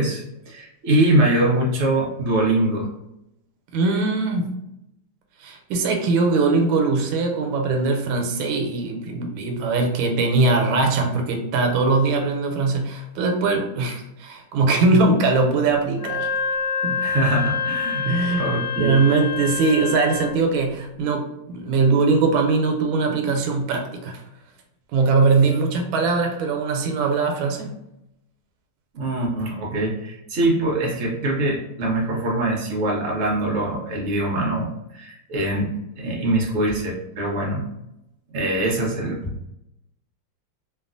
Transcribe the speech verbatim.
Y me ayudó mucho Duolingo. Mm, y sabes que yo Duolingo lo usé como para aprender francés y, y- y para ver que tenía rachas porque estaba todos los días aprendiendo francés. Pero después, como que nunca lo pude aplicar. Ok. Realmente sí, o sea, en el sentido que no, el Duolingo para mí no tuvo una aplicación práctica. Como que aprendí muchas palabras, pero aún así no hablaba francés. Mm, ok. Sí, pues es que creo que la mejor forma es igual hablándolo el idioma, ¿no? Eh, eh, inmiscuirse, pero bueno, eh, ese es el,